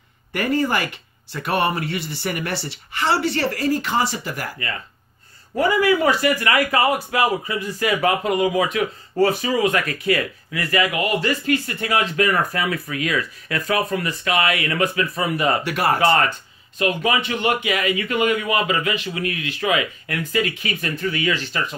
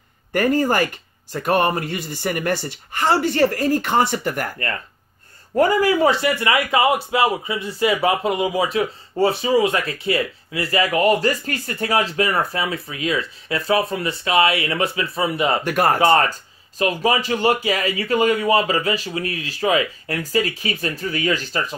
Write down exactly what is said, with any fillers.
Then he like, it's like, oh, I'm going to use it to send a message. How does he have any concept of that? Yeah. One that made more sense, and I, I'll expound what Crimson said, but I'll put a little more to it. Well, if Seward was like a kid, and his dad go, oh, this piece of technology has been in our family for years, and it fell from the sky, and it must have been from the, the gods. gods. So why don't you look at it, and you can look if you want, but eventually we need to destroy it. And instead he keeps it, and through the years he starts to